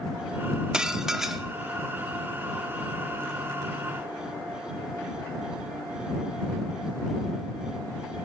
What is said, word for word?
(no speech)